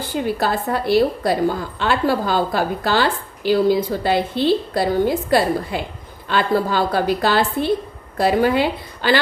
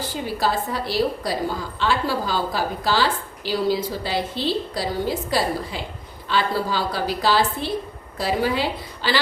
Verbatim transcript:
उद्देश्य विकास एव कर्म। आत्मभाव का विकास, एव मीन्स होता है ही, कर्म मीन्स कर्म है। आत्मभाव का विकास ही कर्म है।